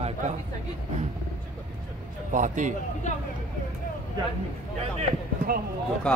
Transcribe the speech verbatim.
Aika. Fatih. Buka.